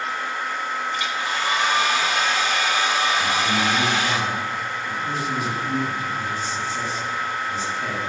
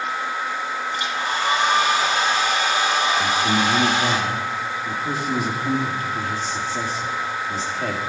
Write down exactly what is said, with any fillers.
And in due time, the person was appointed to be his successor as head